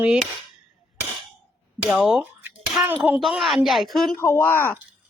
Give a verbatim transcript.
นี้เดี๋ยวช่างคงต้องงานใหญ่ขึ้นเพราะว่า